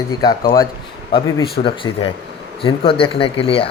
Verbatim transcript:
जी का कवच अभी भी सुरक्षित है, जिनको देखने के लिए